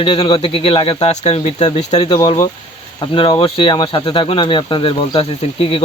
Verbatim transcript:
Design করতে কী কী লাগে তা আজকে আমি বিস্তারিত বলবো। আপনারা অবশ্যই আমার সাথে থাকুন, আমি আপনাদের বলতে আসছি কী কী